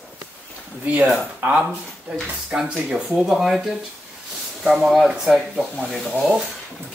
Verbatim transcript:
Wir haben das Ganze hier vorbereitet. Die Kamera zeigt doch mal hier drauf.